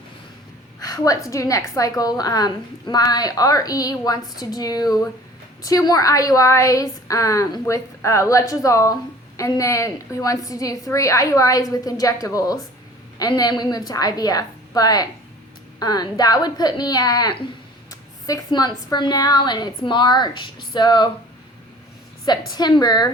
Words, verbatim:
what to do next cycle. Um, my R E wants to do two more I U Is um, with uh, letrozole, and then he wants to do three I U Is with injectables, and then we move to I V F. But um, that would put me at six months from now, and it's March, so September